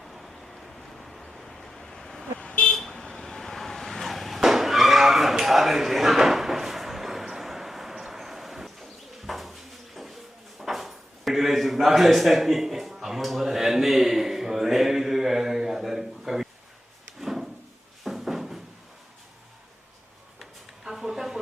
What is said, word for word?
అన్ని